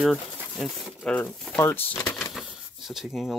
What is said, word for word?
in, or parts. So taking a